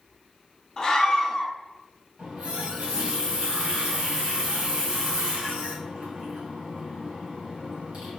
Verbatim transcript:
(no speech)